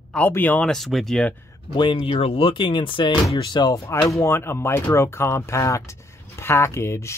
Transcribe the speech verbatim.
I'll be honest with you, when you're looking and saying to yourself, I want a micro compact package